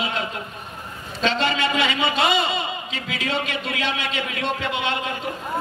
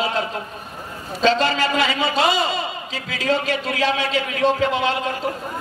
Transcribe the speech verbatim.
कर दो अगर मैं अपना हिम्मत हो कि वीडियो के दुनिया में के वीडियो पे बवाल कर दो।